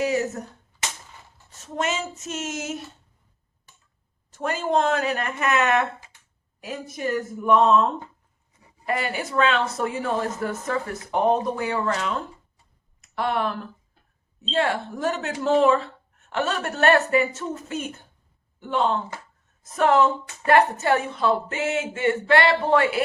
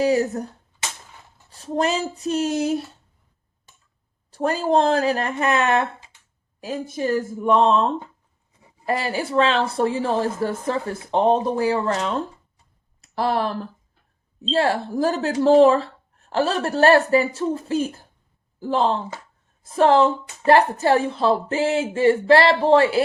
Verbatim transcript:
is twenty, twenty-one and a half inches long, and it's round, so you know it's the surface all the way around. Um, yeah, a little bit more, a little bit less than two feet long. So that's to tell you how big this bad boy is.